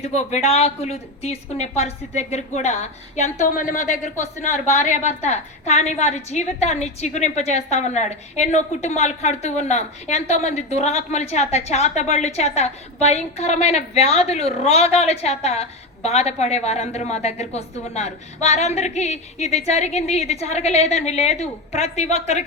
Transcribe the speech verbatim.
ఇదిగో విడాకులు తీసుకునే పరిస్థితి దగ్గరికి కూడా ఎంతో మంది మా దగ్గరకు వస్తున్నారు, భార్య భర్త, కానీ వారి జీవితాన్ని చిగురింపజేస్తా ఉన్నాడు. ఎన్నో కుటుంబాలు కడుతూ ఉన్నాం. ఎంతో మంది దురాత్మల చేత, చేతబళ్ళు చేత, భయంకరమైన వ్యాధులు, రోగాల చేత బాధపడే వారందరూ మా దగ్గరకు వస్తూ ఉన్నారు. వారందరికీ ఇది జరిగింది, ఇది జరగలేదని లేదు. ప్రతి ఒక్కరికి